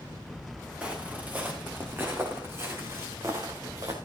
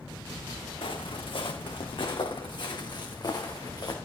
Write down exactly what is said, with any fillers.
(no speech)